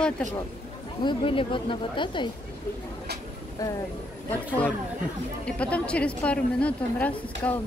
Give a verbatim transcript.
Это же мы были вот на вот этой э, платформе, и потом через пару минут он раз искал